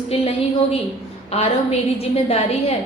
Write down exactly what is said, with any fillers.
मुश्किल नहीं होगी। आरव मेरी जिम्मेदारी है,